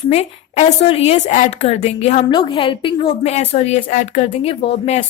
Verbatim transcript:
में एस और E S add कर देंगे हम लोग। हेल्पिंग वर्ब में एस और ई एस ऐड कर देंगे, वर्ब में एस